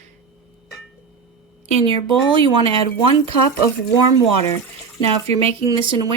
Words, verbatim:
In your bowl, you want to add one cup of warm water. Now, if you're making this in winter,